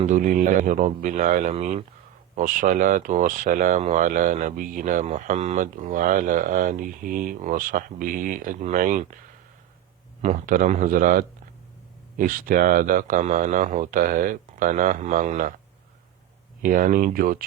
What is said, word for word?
Elhamdülillahi Rabbil alemin. Vessalatu vesselamu ala nebiyyina Muhammed ve ala alihi ve sahbihi ecmain. मुहतरम हजरात, इस्तिआदा का माना होता है पनाह मांगना, यानी जो